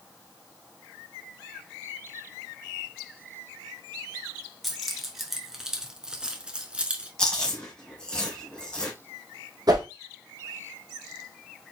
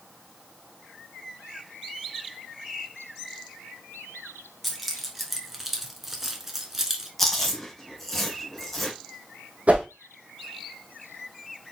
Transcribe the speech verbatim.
(no speech)